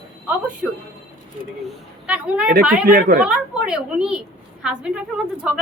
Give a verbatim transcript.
অবশ্যই, কারণ ওনার বলার পরে উনি হাজবেন্ড ওয়াইফের মধ্যে ঝগড়া